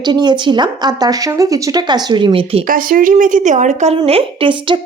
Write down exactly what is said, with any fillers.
কেটে নিয়েছিলাম আর তার সঙ্গে কিছুটা কাসুরি মেথি। কাসুরি মেথি দেওয়ার কারণে টেস্টটা